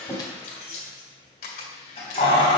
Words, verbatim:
(no speech)